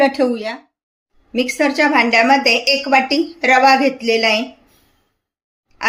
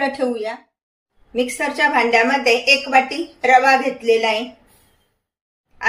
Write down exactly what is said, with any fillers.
ठेवूया. मिक्सरच्या भांड्यामध्ये एक वाटी रवा घेतलेला आहे.